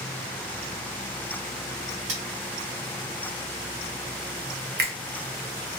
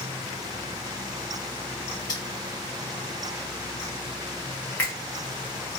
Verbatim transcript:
(no speech)